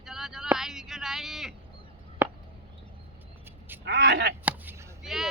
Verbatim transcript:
ચલો ચલો આઈ વિકેટ આઈ.